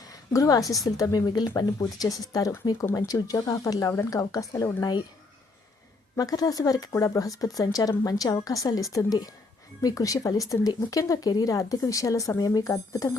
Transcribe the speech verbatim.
గురువు ఆశీస్సులతో మీ మిగిలిన పని పూర్తి చేసిస్తారు. మీకు మంచి ఉద్యోగ ఆఫర్లు రావడానికి అవకాశాలు ఉన్నాయి. మకర రాశి వారికి కూడా బృహస్పతి సంచారం మంచి అవకాశాలు ఇస్తుంది. మీ కృషి ఫలిస్తుంది. ముఖ్యంగా కెరీర్ ఆర్థిక విషయాల సమయం మీకు అద్భుతంగా